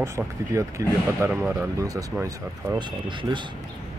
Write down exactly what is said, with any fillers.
Slaktiდი ადგილია პატარა მარალი, ლინზას მაინც არ ფარავს, არ უშლის.